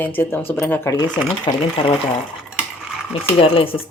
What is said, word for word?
ఏం చేద్దాం, శుభ్రంగా కడిగేసాము. కడిగిన తర్వాత మిక్సీ జార్లో వేసేసి